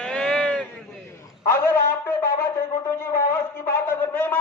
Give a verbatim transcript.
अगर आप पे बाबा जय गुरुजी महाराज की बात अगर नहीं